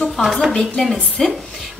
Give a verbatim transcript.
çok fazla beklemesin.